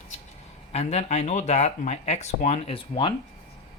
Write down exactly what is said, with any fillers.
and then I know that my x one is one